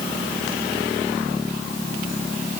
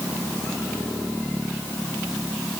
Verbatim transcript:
(no speech)